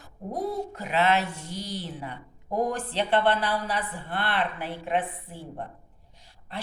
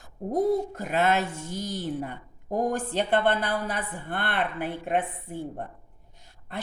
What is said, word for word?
Україна. Ось яка вона у нас гарна і красива. А